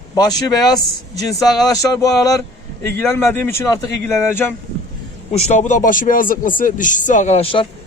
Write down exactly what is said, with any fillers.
Başı beyaz cinsi arkadaşlar, bu aralar ilgilenmediğim için artık ilgileneceğim. Kuşlar bu da başı beyaz zıklısı dişisi arkadaşlar.